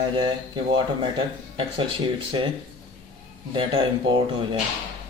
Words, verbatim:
आ जाए कि वो ऑटोमेटिक एक्सेल शीट से डेटा इंपोर्ट हो जाए।